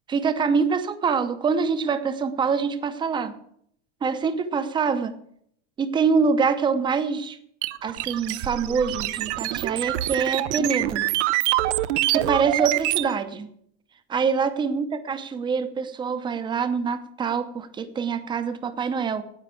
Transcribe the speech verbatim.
Fica a caminho para São Paulo. Quando a gente vai para São Paulo, a gente passa lá. Aí eu sempre passava e tem um lugar que é o mais, assim, famoso de Itatiaia, que é Penedo, que parece outra cidade. Aí lá tem muita cachoeira, o pessoal vai lá no Natal porque tem a casa do Papai Noel.